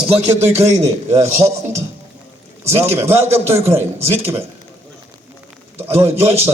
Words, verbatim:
З блакитної країни. Холланд. Звідки ви? Welcome to Ukraine. Звідки ви? Deutschland.